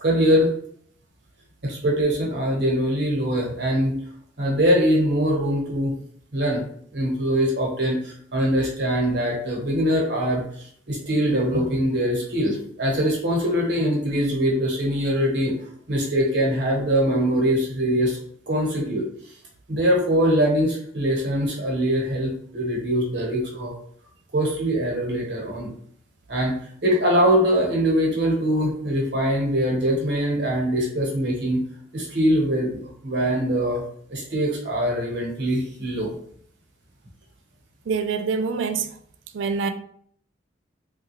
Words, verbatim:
career expectations are generally lower and uh, there is more room to learn. Employees often understand that the beginners are still developing their skills. As a responsibility increases with the seniority, mistake can have the memory serious consequence. Therefore, learning lessons earlier help reduce the risk of costly error later on. And it allows the individual to refine their judgment and discuss making skill with when the stakes are eventually low. There were the moments when I